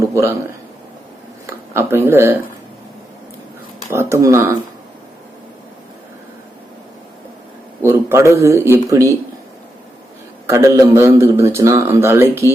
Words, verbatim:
போறாங்க அப்படிங்கிற பார்த்தோம்னா ஒரு படகு எப்படி கடல்ல மிதந்துகிட்டு இருந்துச்சுன்னா அந்த அலைக்கு